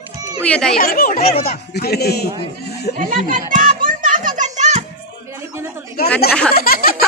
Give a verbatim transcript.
Uy, ada yun. Ganda. Ganda.